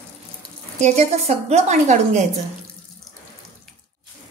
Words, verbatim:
याच्यातलं सगळं पाणी काढून घ्यायचं.